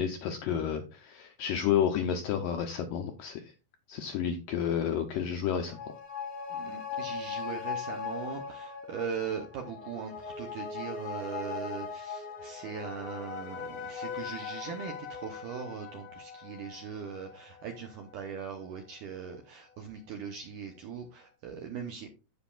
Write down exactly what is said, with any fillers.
Et c'est parce que j'ai joué au remaster euh, récemment, donc c'est c'est celui que, auquel j'ai joué récemment. Mm, J'y jouais récemment, euh, pas beaucoup hein, pour tout te dire. euh, c'est un, c'est que je j'ai jamais été trop fort euh, dans tout ce qui est les jeux euh, Age of Empire ou Age euh, of Mythology et tout. Euh, même j'ai